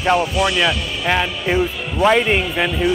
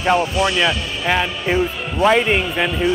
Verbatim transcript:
California, and whose writings and whose